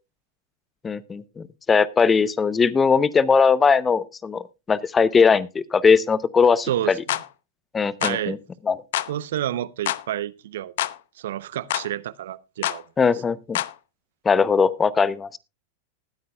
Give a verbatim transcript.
うんうんうん。じゃあやっぱり、その自分を見てもらう前の、その、なんて最低ラインというか、ベースのところはしっかり。そうです。うんうんうんはい。うん。なるそうすればもっといっぱい企業、その深く知れたかなっていうのを思います。うんうんうん。なるほど。わかりました。